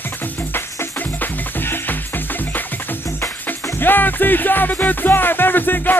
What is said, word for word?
Guaranteed to have a good time. Everything goes.